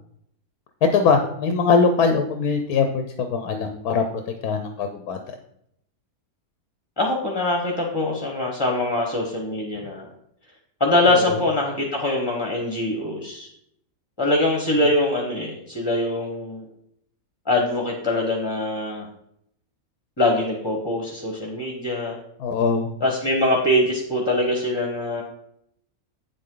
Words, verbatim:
Eto ba, may mga lokal o community efforts ka bang alam para protektahan ang kagubatan? Ako po nakakita po ako sa mga sa mga social media na kadalasan po Oo. nakikita ko yung mga N G Os. Talagang sila yung ano, eh, sila yung advocate talaga na laging nagpo-post sa social media. Oo. Ta's may mga pages po talaga sila na